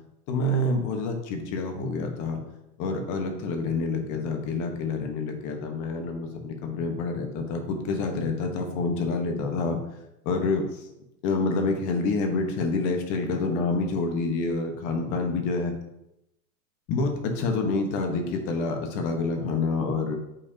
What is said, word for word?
तो मैं बहुत ज़्यादा चिड़चिड़ा हो गया था और अलग-थलग रहने लग गया था, अकेला-अकेला रहने लग गया था। मैं ना बस अपने कमरे में पड़ा रहता था, खुद के साथ रहता था, फ़ोन चला लेता था और अ, मतलब एक हेल्दी हैबिट्स, हेल्दी लाइफ़स्टाइल का तो नाम ही छोड़ दीजिए और खान-पान भी जो है बहुत अच्छा तो नहीं था। देखिए तला सड़ा-गला खाना और